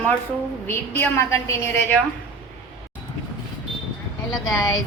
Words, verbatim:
મળશું વિડીયોમાં કન્ટિન્યુ રહેજો. Hello guys,